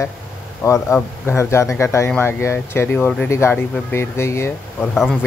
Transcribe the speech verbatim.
और अब घर जाने का टाइम आ गया है। चेरी ऑलरेडी गाड़ी पे बैठ गई है और हम